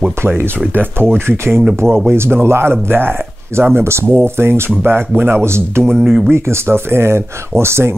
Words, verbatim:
with plays, right? Def Poetry came to Broadway. It's been a lot of that. I remember small things from back when I was doing New Week and stuff, and on Saint